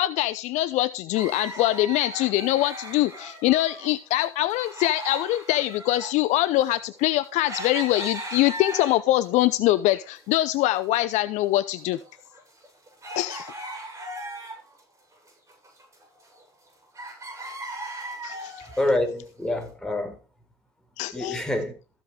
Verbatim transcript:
guys, she knows what to do, and for the men too, they know what to do. You know, you, I, I wouldn't say I wouldn't tell you, because you all know how to play your cards very well. You you think some of us don't know, but those who are wiser know what to do. All right. Yeah. Uh, you,